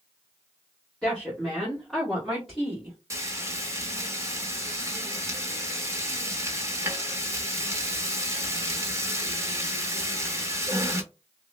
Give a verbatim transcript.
Dash it, man. I want my tea.